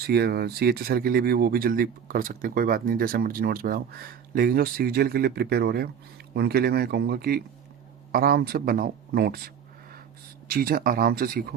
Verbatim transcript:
सी C H S L के लिए भी वो भी जल्दी कर सकते हैं, कोई बात नहीं, जैसे मर्जी नोट्स बनाओ। लेकिन जो सी जी एल के लिए प्रिपेयर हो रहे हैं उनके लिए मैं कहूँगा कि आराम से बनाओ नोट्स, चीज़ें आराम से सीखो,